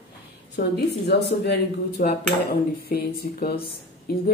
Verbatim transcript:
So this is also very good to apply on the face because it's going